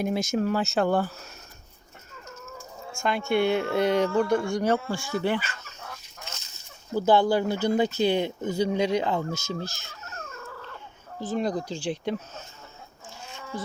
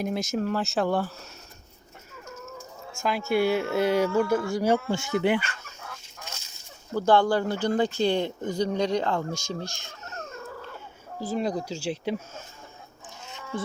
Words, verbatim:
Benim eşim maşallah sanki e, burada üzüm yokmuş gibi bu dalların ucundaki üzümleri almış imiş. Üzümle götürecektim.